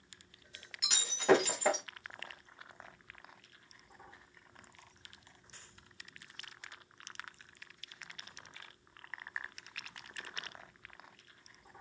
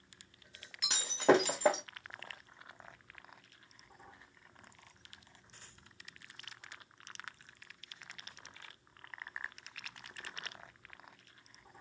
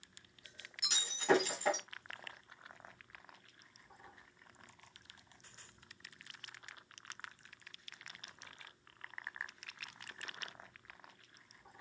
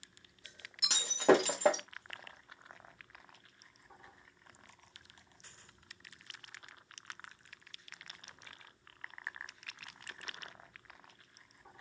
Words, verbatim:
(no speech)